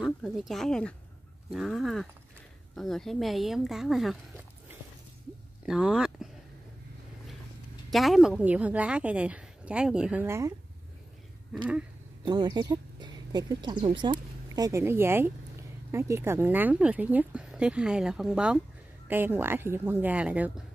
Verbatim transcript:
Đó, coi thấy trái rồi nè. Đó, mọi người thấy mê với ống táo này không? Đó, trái mà còn nhiều hơn lá, cây này trái còn nhiều hơn lá. Đó, mọi người thấy thích thì cứ trồng thùng xốp. Cây thì nó dễ, nó chỉ cần nắng là thứ nhất, thứ hai là phân bón. Cây ăn quả thì dùng con gà là được.